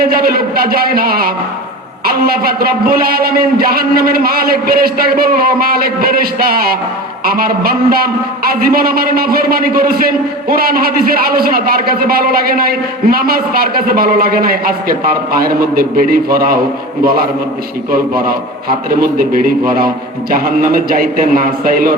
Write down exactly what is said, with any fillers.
যাবে লোকটা যায় না। আল্লাহ পাক রব্বুল আলামিন জাহান্নামের মালিক ফেরেশতাকে বলল, মালিক ফেরেশতা, আমার বান্দা আজীবন আমার নাফরমানি করেছেন, কোরআন হাদিসের আলোচনা তার কাছে ভালো লাগে নাই, নামাজ তার কাছে ভালো লাগে নাই, আজকে তার পায়ের মধ্যে বেড়ি পরাও, গলার মধ্যে শিকল পরাও, হাতের মধ্যে বেড়ি পরাও, জাহান্নামে যাইতে না চাইলো